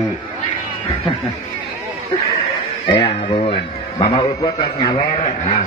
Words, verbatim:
Ya bun, mama uput pas nyawer.